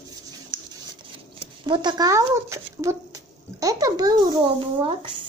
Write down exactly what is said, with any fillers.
Вот такая вот, вот это был Roblox.